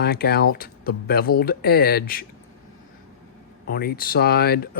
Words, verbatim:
black out the beveled edge on each side